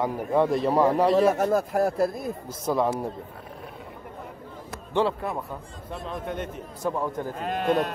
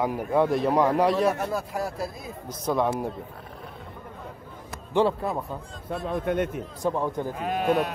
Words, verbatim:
على النبي. هذا يا معناية قناة حياة الريف بالصلاة على النبي. دول بكام اخا؟ سبعة وثلاثين سبعة وثلاثين